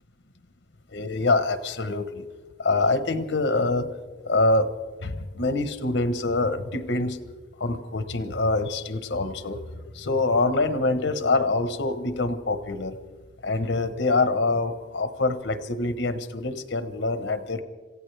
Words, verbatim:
Eh, Yeah, absolutely. Uh, I think uh, uh, many students uh, depends on coaching uh, institutes also. So online mentors are also become popular, and uh, they are uh, offer flexibility, and students can learn at their